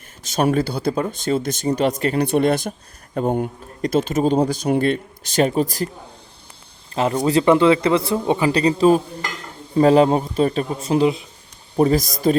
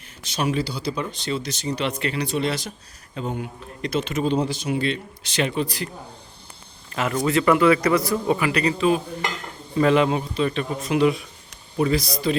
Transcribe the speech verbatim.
সম্মিলিত হতে পারো, সেই উদ্দেশ্যে কিন্তু আজকে এখানে চলে আসা এবং এই তথ্যটুকু তোমাদের সঙ্গে শেয়ার করছি। আর ওই যে প্রান্ত দেখতে পাচ্ছ, ওখানটা কিন্তু মেলা মতো একটা খুব সুন্দর পরিবেশ তৈরি